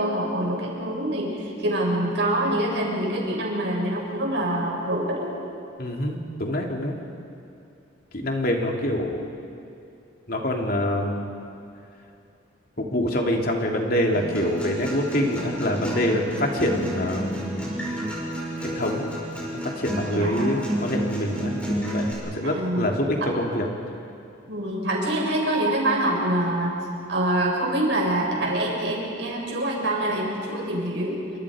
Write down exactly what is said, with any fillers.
Cơ hội mình cảm hứng thì khi mà mình có những cái thêm những cái kỹ năng mềm này nó cũng rất là hữu ích. Ừm đúng đấy, đúng đấy. Kỹ năng mềm nó, kiểu, nó còn, ờ, phục vụ cho mình trong cái vấn đề là, kiểu, về networking hoặc là vấn đề phát triển, ờ, hệ thống, phát triển mạng lưới quan hệ của mình á, thì vậy sẽ rất là giúp ích cho công việc. Ừm, thậm chí em thấy có những cái khóa học mà, ờ, không biết là tại vì em thì em em chưa quan tâm nên là em chưa có tìm hiểu.